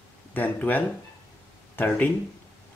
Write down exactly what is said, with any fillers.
then twelve, thirteen,